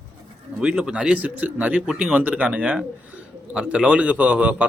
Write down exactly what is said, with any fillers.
நம்ம வீட்டில் இப்போ நிறைய சிப்ஸ் நிறைய குட்டிங்க வந்திருக்கானுங்க. அடுத்த லெவலுக்கு